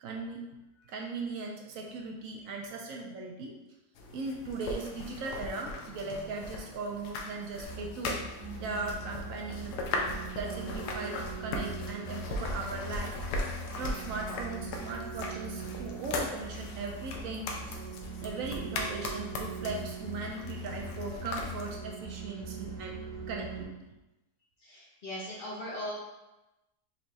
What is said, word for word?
conve- convenience, security, and sustainability. In today's digital era, like gadgets are more than just a tool. They are companions that simplify, connect, and empower our life. From smartphones, smartwatches to home automation, everything, every innovation reflects humanity drive for comfort, efficiency, and connectivity. Yes, and overall,